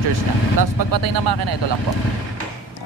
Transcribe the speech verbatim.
Cheers na. Tapos pagpatay ng makina, ito lang po.